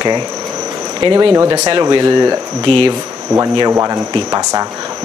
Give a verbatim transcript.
Okay? Anyway, no, the seller will give one year warranty pa sa